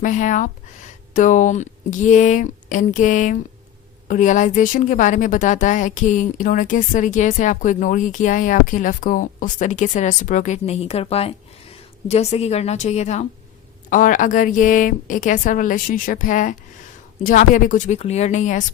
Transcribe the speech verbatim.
में हैं आप, तो ये इनके रियलाइजेशन के बारे में बताता है कि इन्होंने किस तरीके से आपको इग्नोर ही किया है, आपके लव को उस तरीके से रेसिप्रोकेट नहीं कर पाए जैसे कि करना चाहिए था। और अगर ये एक ऐसा रिलेशनशिप है जहाँ पे अभी कुछ भी क्लियर नहीं है,